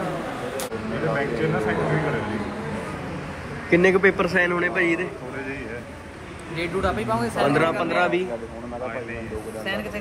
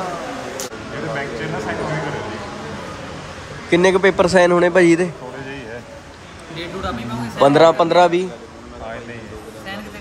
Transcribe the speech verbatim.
किन्ने क paper sign होने भाजी ਇਹਦੇ? ਡੇਟ ਡੂਟ ਆਪੇ ਪਾਉਂਗੇ? पंद्रह पंद्रह बीस।